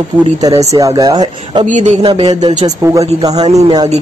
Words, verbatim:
पूरी तरह से आ गया है। अब ये देखना बेहद दिलचस्प होगा कि कहानी में आगे